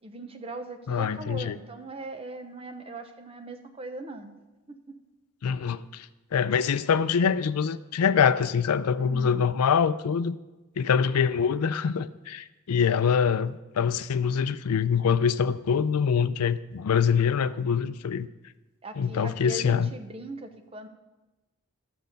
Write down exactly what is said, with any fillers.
E vinte graus aqui é Ah, calor, entendi. então é, é- não é, a- eu acho que não é a mesma coisa, não. Uhum. É, mas eles estavam de, re- de blusa de regata, assim, sabe? Tava com blusa Uhum. normal, tudo. Ele tava de bermuda e ela tava sem blusa de frio. Enquanto isso, estava todo mundo que é brasileiro, né, com blusa de frio. Aqui, Então, fiquei aqui a assim, ah, gente brinca que quando